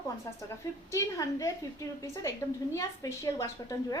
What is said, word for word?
পঞ্চাছ টকা fifteen hundred fifty ৰুপিছত একদম ধুনীয়া স্পেচিয়েল ৱাছ কটন যোৰা